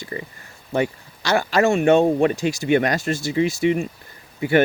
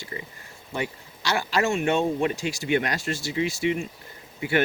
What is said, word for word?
degree. Like, I, I don't know what it takes to be a master's degree student, because